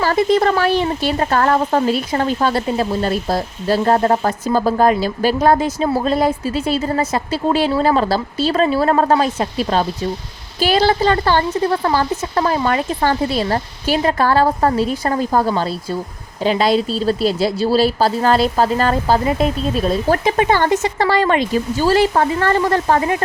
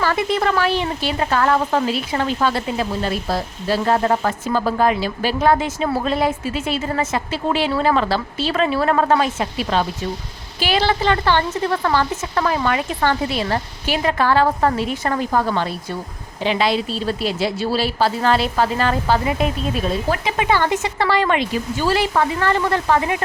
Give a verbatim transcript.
അതിതീവ്രമായി എന്ന് കേന്ദ്ര കാലാവസ്ഥാ നിരീക്ഷണ വിഭാഗത്തിന്റെ മുന്നറിയിപ്പ്. ഗംഗാതട പശ്ചിമ ബംഗാളിനും ബംഗ്ലാദേശിനും മുകളിലായി സ്ഥിതി ചെയ്തിരുന്ന ശക്തി കൂടിയ ന്യൂനമർദ്ദം തീവ്ര ന്യൂനമർദ്ദമായി ശക്തി പ്രാപിച്ചു. കേരളത്തിൽ അടുത്ത അഞ്ച് ദിവസം അതിശക്തമായ മഴയ്ക്ക് സാധ്യതയെന്ന് കേന്ദ്ര കാലാവസ്ഥാ നിരീക്ഷണ വിഭാഗം അറിയിച്ചു. രണ്ടായിരത്തി ഇരുപത്തിയഞ്ച് ജൂലൈ പതിനാല് പതിനാറ് പതിനെട്ട് തീയതികളിൽ ഒറ്റപ്പെട്ട അതിശക്തമായ മഴയ്ക്കും ജൂലൈ പതിനാല് മുതൽ പതിനെട്ട്